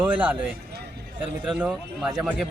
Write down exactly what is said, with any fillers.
गोव्याला आलोय. तर मित्रांनो माझ्या मागे